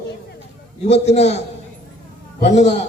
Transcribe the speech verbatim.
ಇವತ್ತಿನ ಬಣ್ಣದ